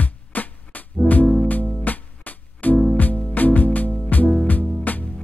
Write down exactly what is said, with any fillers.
(no speech)